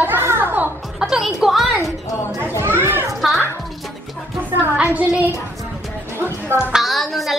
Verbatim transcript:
Saan to? Atong iguan. Ha? Angelique. Ano na